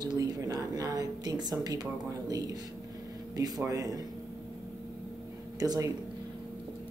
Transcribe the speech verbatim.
to leave or not, and I think some people are going to leave before then. Because, like,